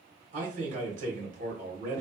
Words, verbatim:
I think I have taken apart already